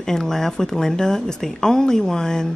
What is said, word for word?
and Laugh with Linda is the only one